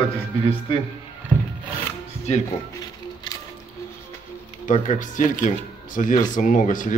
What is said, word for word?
Из бересты стельку, так как в стельке содержится много серебра.